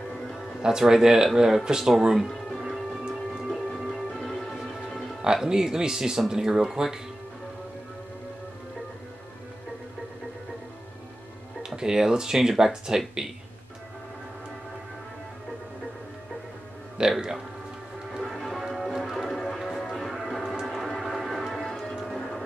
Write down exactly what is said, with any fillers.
That's right, the, the crystal room. Alright, let me let me see something here real quick. Okay, yeah, let's change it back to type B. There we go.